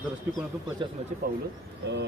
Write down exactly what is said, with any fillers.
दृष्टिकोनातून प्रशासनाची पावलं